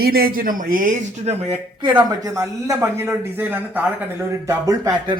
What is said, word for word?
ടീനേജിനും ഏജ്ഡിനും ഒക്കെ ഇടാൻ പറ്റിയ നല്ല ഭംഗിയുള്ള ഡിസൈനാണ്. താഴെ കണ്ടില്ല ഒരു ഡബിൾ പാറ്റേൺ